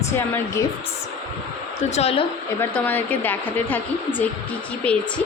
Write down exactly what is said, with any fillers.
হচ্ছে আমার গিফটস। তো চলো এবার তোমাদেরকে দেখাতে থাকি যে কি কি পেয়েছি।